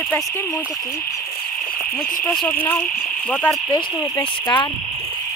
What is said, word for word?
Eu pesquei muito aqui. Muitas pessoas que não botaram peixe no meu pescar.